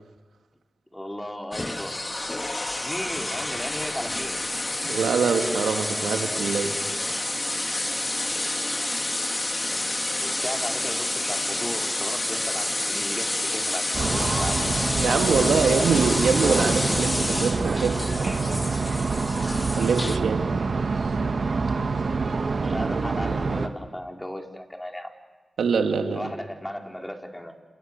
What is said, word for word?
الله اكبر. مين يا عم العين هيك على خير؟ لا لا مش هعرفها، كنت قاعد في الكلية. كنت قاعد على كده البوست بتاع الفطور واستغربت انت بعد اللي جت كده بعد يا عم والله يا ابني يا ابني ولا عارف لسه سافرت ما كلمتش يعني. لا ده حد عليك ولا انا اتجوزت انا كمان يا عم. لا لا لا واحدة كانت معانا في المدرسة كمان.